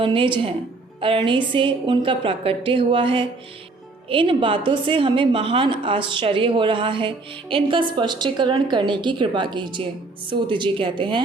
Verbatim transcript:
निज हैं, अरण्य से उनका प्राकट्य हुआ है। इन बातों से हमें महान आश्चर्य हो रहा है, इनका स्पष्टीकरण करने की कृपा कीजिए। सूत जी कहते हैं,